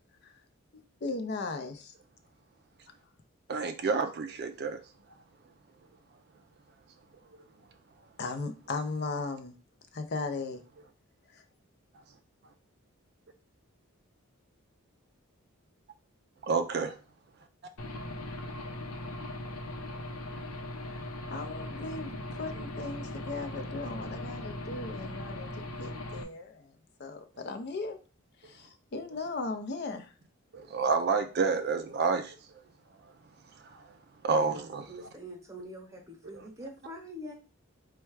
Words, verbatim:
Be nice. Thank you. I appreciate that. I'm, I'm, um, I got a Okay. I'm putting things together, doing what I gotta do in order to get there. And so, but I'm here. You know I'm here. Oh, I like that. That's nice. Oh. Mister Antonio, happy Freely Dip Friday.